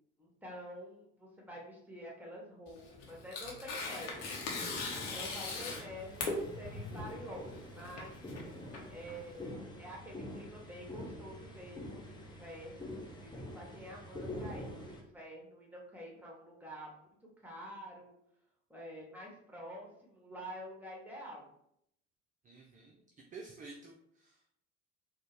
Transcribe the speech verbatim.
Então, você vai vestir aquelas roupas, né? Não tem férias. Não vai ter férias, serem para longe, mas é, é aquele clima bem gostoso mesmo de inverno. Para quem é amante aí do inverno e não quer ir para um lugar muito caro, é, mais próximo, lá é o lugar ideal. Uhum. Que perfeito.